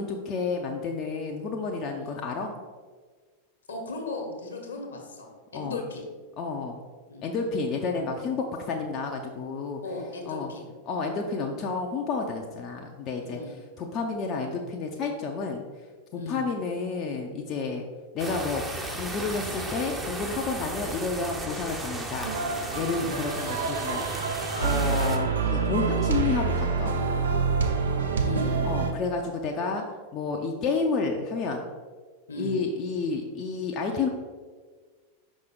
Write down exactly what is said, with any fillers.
좋게 만드는 호르몬이라는 건 알아? 어, 어, 엔돌핀. 예전에 막 행복 박사님 나와가지고, 어, 어, 엔돌핀 엄청 홍보하고 다녔잖아. 근데 이제 도파민이랑 엔돌핀의 차이점은 도파민은 이제 내가 뭐 공부를 했을 때 공부를 하고 나면 이러이러한 보상을 받는다. 예를 들어서 뭐, 어, 그 보상 심리하고 가까워. 어, 그래가지고 내가 뭐 이 게임을 하면 이, 이, 이 아이템